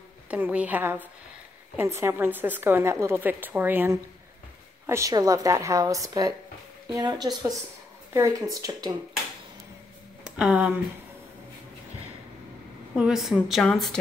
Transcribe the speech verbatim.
than we have in San Francisco in that little Victorian. I sure love that house, but, you know, it just was very constricting. Um, Lewis and Johnston.